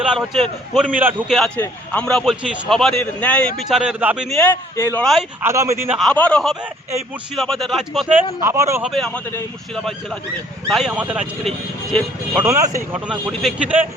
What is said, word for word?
জেলার হচ্ছে কর্মীরা ঢুকে আছে। আমরা বলছি সবার ন্যায় বিচারের দাবি নিয়ে এই লড়াই আগামী দিনে আবারও হবে, এই মুর্শিদাবাদের রাজপথে আবারও হবে আমাদের এই মুর্শিদাবাদ জেলা জুড়ে। তাই আমাদের আজকের এই যে ঘটনা, সেই ঘটনার পরিপ্রেক্ষিতে